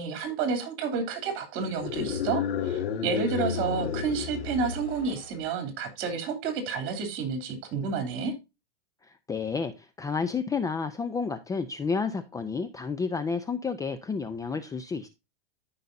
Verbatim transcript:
한 번에 성격을 크게 바꾸는 경우도 있어? 예를 들어서 큰 실패나 성공이 있으면 갑자기 성격이 달라질 수 있는지 궁금하네. 네, 강한 실패나 성공 같은 중요한 사건이 단기간에 성격에 큰 영향을 줄 수 있습니다.